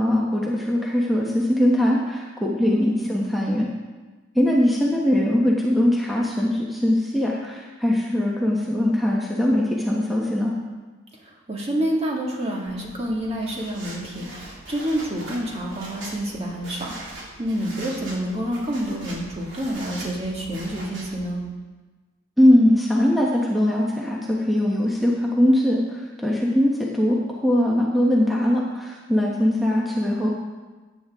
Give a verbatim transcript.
啊，或者是开设学习平台，鼓励理性参与。诶，那你身边的人会主动查选举信息啊，还是更喜欢看社交媒体上的消息呢？我身边大多数人还是更依赖社交媒体，真正主动查官方信息的很少。那你觉得怎么能够让更多人主动了解这些选举信息呢？嗯，想让大家主动了解啊，就可以用游戏化工具、短视频解读或网络问答了，来增加趣味和